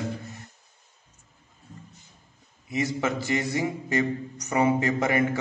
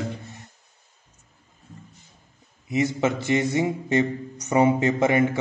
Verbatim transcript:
He is purchasing pap- from Paper and